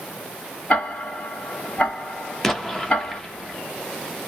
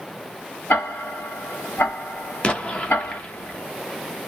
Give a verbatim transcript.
(no speech)